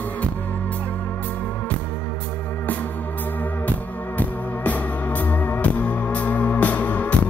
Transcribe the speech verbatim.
(no speech)